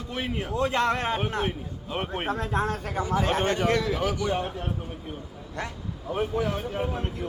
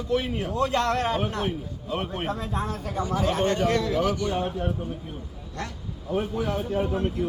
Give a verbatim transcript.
કોઈ નહીં રોજ આવે હવે કોઈ નહીં હવે કોઈ તમે જાણે છે કે અમારે હવે કોઈ આવે ત્યારે તમે કયો હે હવે કોઈ આવે ત્યારે તમે કયો